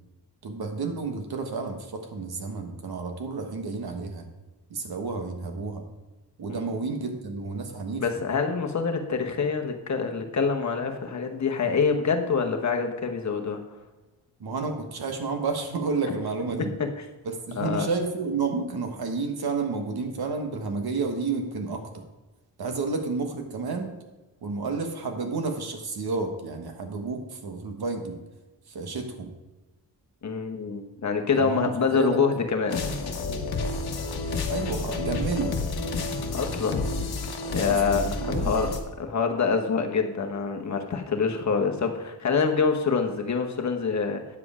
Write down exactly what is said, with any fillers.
دول بهدلوا انجلترا فعلا في فترة من الزمن، كانوا على طول رايحين جايين عليها يسرقوها وينهبوها، ودمويين جدا وناس بس عنيفة. هل المصادر التاريخية اللي اتك- اللي اتكلموا عليها في الحاجات دي حقيقية بجد ولا في حاجات كده بيزودوها؟ ما هو انا ما كنتش عايش معاهم بقى عشان اقول لك المعلومة دي، بس اللي انا آه. شايفه انهم كانوا حقيقيين فعلا، موجودين فعلا بالهمجية، ودي يمكن اكتر. انت عايز اقول لك المخرج كمان والمؤلف حببونا في الشخصيات، يعني حببوك في في الفايكنج، في عيشتهم. مم. يعني كده يعني هم هم بذلوا جهد خيالك. كمان. ايوه كملوا. اصلا يا الحوار الحوار ده أذواق جدا، انا ما ارتحتلوش خالص. طب خلينا في جيم اوف ثرونز. جيم اوف ثرونز